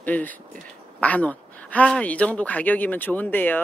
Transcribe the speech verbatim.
만 원. 아, 이 정도 가격이면 좋은데요.